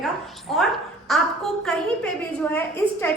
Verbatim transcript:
और आपको कहीं पे भी जो है इस टाइप